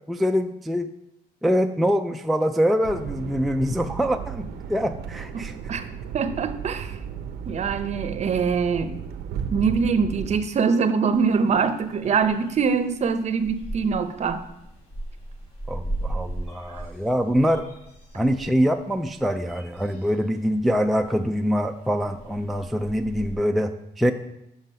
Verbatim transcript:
Bu senin şey, evet ne olmuş falan, sevemez biz birbirimizi falan. Ya Yani eee, ne bileyim diyecek söz de bulamıyorum artık. Yani bütün sözlerin bittiği nokta. Allah Allah. Ya bunlar hani şey yapmamışlar yani. Hani böyle bir ilgi alaka duyma falan, ondan sonra ne bileyim böyle şey